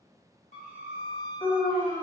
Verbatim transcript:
(no speech)